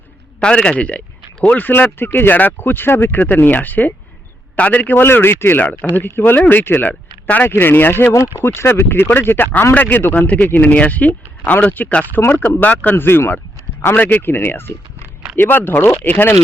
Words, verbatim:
তাদের কাছে যায়। হোলসেলার থেকে যারা খুচরা বিক্রেতা নিয়ে আসে তাদেরকে বলে রিটেলার, তাদেরকে কি বলে রিটেলার। তারা কিনে নিয়ে আসে এবং খুচরা বিক্রি করে, যেটা আমরা গিয়ে দোকান থেকে কিনে নিয়ে আসি। আমরা হচ্ছি কাস্টমার বা কনজিউমার, আমরা গিয়ে কিনে নিয়ে আসি। এবার ধরো এখানে